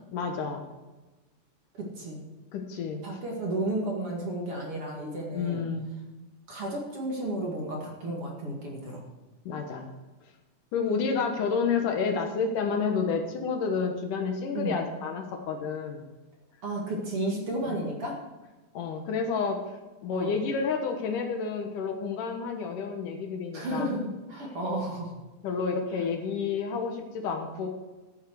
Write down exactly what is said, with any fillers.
맞아. 그치. 그치. 밖에서 노는 것만 좋은 게 아니라 이제는 음. 가족 중심으로 뭔가 바뀐 것 같은 느낌이 들어. 맞아. 그리고 우리가 결혼해서 애 낳았을 때만 해도 내 친구들은 주변에 싱글이 음. 아직 많았었거든. 아, 그치. 이십 대 후반이니까? 어, 그래서 뭐 얘기를 해도 걔네들은 별로 공감하기 어려운 얘기들이니까 어. 별로 이렇게 얘기하고 싶지도 않고